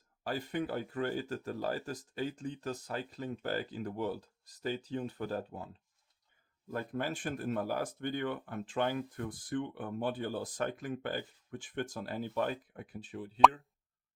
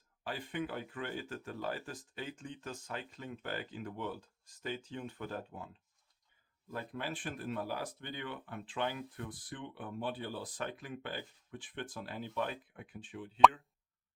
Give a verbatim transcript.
I think I created the lightest eight liter cycling bag in the world. Stay tuned for that one. Like mentioned in my last video, I'm trying to sew a modular cycling bag which fits on any bike. I can show it here.